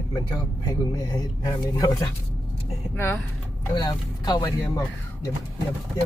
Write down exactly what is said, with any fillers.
มันชอบให้คุณแม่ให้ห้ามเล่นโทรศัพท์เนาะเวลาเข้ามาเทียมบอกอย่าอย่าอย่า